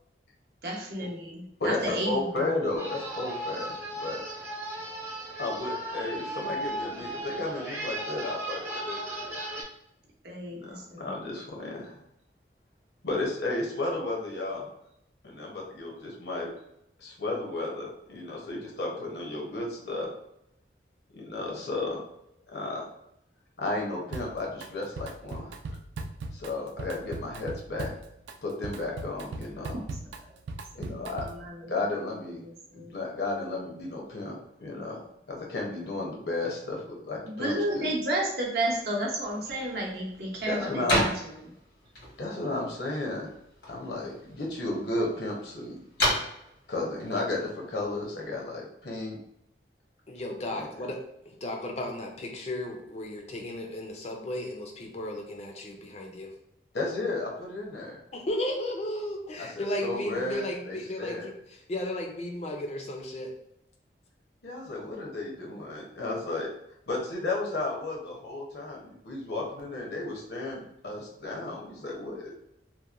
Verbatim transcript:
Definitely. But that's After a whole eight. fan though. That's a whole fan. But I would, hey, somebody give me a beat. If they got me a beat like that, I'll fuck with it. Hey, no, no, I'm just playing. But it's hey, it's weather weather, y'all. And I'm about to give up this mic. It's weather weather, you know, so you can start putting on your good stuff. You know, so uh, I ain't no pimp, I just dress like one. So I gotta get my heads back, put them back on, you know. You know, I, God didn't let me, God didn't let me be no pimp, you know, because I can't be doing the bad stuff with like the pimps. But they dress the best though, that's what I'm saying, like they, they care about their fashion. That's what I'm saying. I'm like, get you a good pimp suit. Cause you know, I got different colors, I got like pink. Yo, Doc, what, Doc, what about in that picture where you're taking it in the subway and those people are looking at you behind you? That's it, I put it in there. They're like, so mean, they're like, they they're like, yeah, they're like mean mugging or some shit. Yeah, I was like, what are they doing? And I was like, but see, that was how it was the whole time. We was walking in there, and they were staring us down. We was like, what?